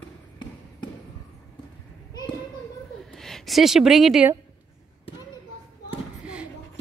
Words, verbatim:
Shish, bring it here.